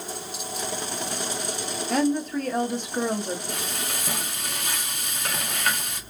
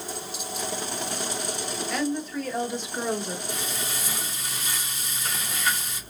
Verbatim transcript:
And the three eldest girls are